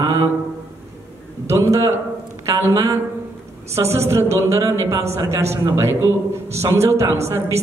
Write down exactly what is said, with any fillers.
द्वन्द्व कालमा सशस्त्र द्वन्द्व र नेपाल सरकारसँग भएको सम्झौता अनुसार